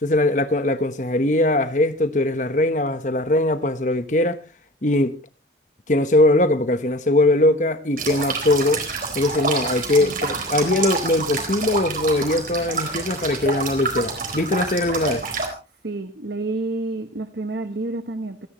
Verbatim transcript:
Entonces la, la, la consejería, haz esto, tú eres la reina, vas a ser la reina, puedes hacer lo que quieras. Y que no se vuelva loca, porque al final se vuelve loca y quema todo. Entonces no, hay que, haría lo, lo imposible, o movería todas las piezas para que ella no lo hiciera. ¿Viste la serie alguna vez? Sí, leí los primeros libros también,